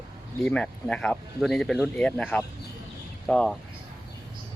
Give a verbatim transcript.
ดี แม็กซ์ นะครับรุ่นนี้จะเป็นรุ่น เอส นะครับก็